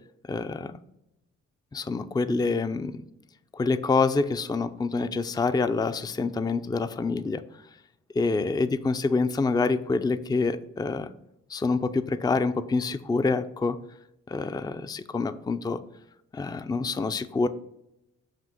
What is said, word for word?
ehm, insomma quelle mhmm, quelle cose che sono appunto necessarie al sostentamento della famiglia e e di conseguenza magari quelle che, ehm, sono un po' più precarie, un po' più insicure, ecco, ehm, siccome appunto, ehm, non sono sicure